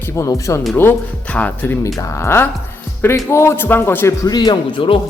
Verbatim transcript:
기본 옵션으로 다 드립니다. 그리고 주방 거실 분리형 구조로